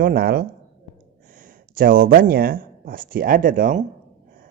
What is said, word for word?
Jawabannya pasti ada dong.